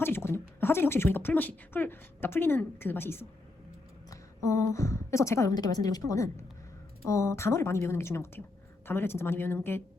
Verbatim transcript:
화질이 좋거든요. 화질이 확실히 좋으니까 풀맛이 풀 그러니까 풀리는 그 맛이 있어. 어 그래서 제가 여러분들께 말씀드리고 싶은 거는 어 단어를 많이 외우는 게 중요한 것 같아요. 단어를 진짜 많이 외우는 게